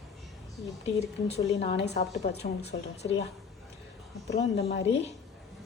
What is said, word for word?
எப்படி இருக்குன்னு சொல்லி நானே சாப்பிட்டு பார்த்துட்டு உங்களுக்கு சொல்கிறேன் சரியா. அப்புறம் இந்த மாதிரி